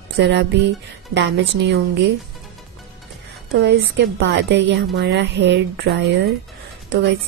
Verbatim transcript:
ज़रा भी डैमेज नहीं होंगे। तो गाइस इसके बाद है ये हमारा हेयर ड्रायर। तो गाइस